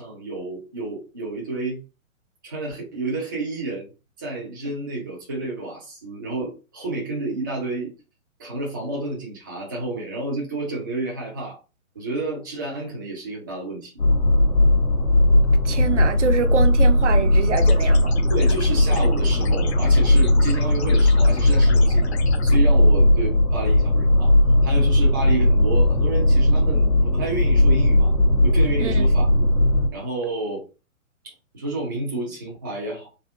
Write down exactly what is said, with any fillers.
有有有一堆穿着黑有一堆黑衣人在扔那个催泪瓦斯，然后后面跟着一大堆扛着防爆盾的警察在后面，然后就给我整得有点害怕。我觉得治安可能也是一个很大的问题。天哪，就是光天化日之下就那样吗？对，就是下午的时候，而且是接近奥运会的时候，而且是在市中心，所以让我对巴黎印象不是很好。还有就是巴黎很多很多人其实他们不太愿意说英语嘛，就更愿意说法。嗯、然后你说这种民族情怀也好，